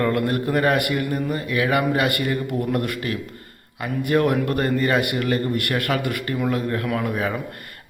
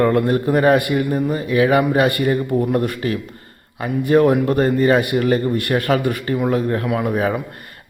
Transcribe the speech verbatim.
നിൽക്കുന്ന രാശിയിൽ നിന്ന് ഏഴാം രാശിയിലേക്ക് പൂർണ്ണ ദൃഷ്ടിയും അഞ്ച് ഒൻപത് എന്നീ രാശികളിലേക്ക് വിശേഷാൽ ദൃഷ്ടിയുമുള്ള ഗ്രഹമാണ് വ്യാഴം.